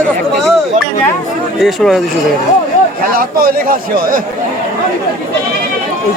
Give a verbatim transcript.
এই ষোলো হাজার দুশো টাকা